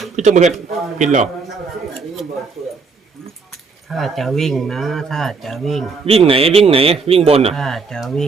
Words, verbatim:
พี่จะมาเห็ดกินหรอถ้าจะวิ่งนะถ้าจะวิ่งวิ่งไหนวิ่งไหนวิ่งบนอ่ะถ้าจะวิ่ง